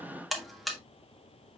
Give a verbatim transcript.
(no speech)